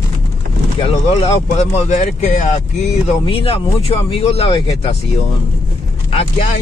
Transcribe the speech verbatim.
que a los dos lados podemos ver que aquí domina mucho, amigos, la vegetación. Aquí hay